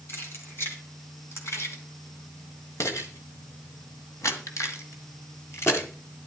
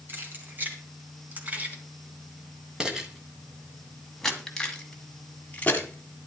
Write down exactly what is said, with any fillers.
(no speech)